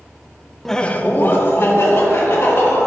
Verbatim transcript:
Boa!